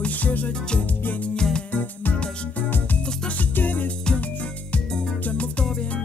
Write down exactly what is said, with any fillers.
Bój się, że ciebie nie ma też, to straszy ciebie wciąż. Czemu w tobie